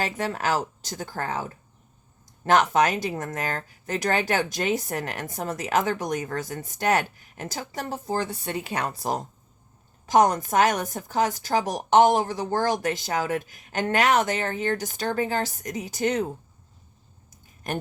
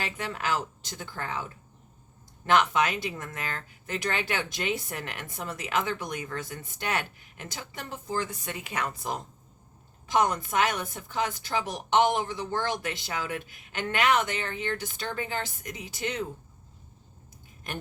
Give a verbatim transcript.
drag them out to the crowd. Not finding them there, they dragged out Jason and some of the other believers instead and took them before the city council. Paul and Silas have caused trouble all over the world, they shouted, and now they are here disturbing our city too.